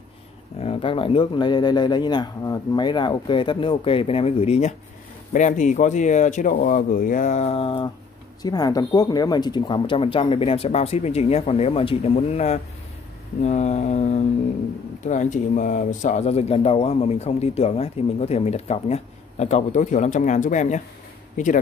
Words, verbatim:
À, các loại nước lấy lấy lấy lấy như nào, à, máy ra ok, tắt nước ok thì bên em mới gửi đi nhé. Bên em thì có gì chế độ gửi uh, ship hàng toàn quốc. Nếu mà anh chị chuyển khoản một trăm phần trăm thì bên em sẽ bao ship bên chị nhé. Còn nếu mà anh chị muốn uh, uh, tức là anh chị mà sợ giao dịch lần đầu á, mà mình không tin tưởng á, thì mình có thể mình đặt cọc nhé. Đặt cọc với tối thiểu năm trăm ngàn giúp em nhé. Khi chị đặt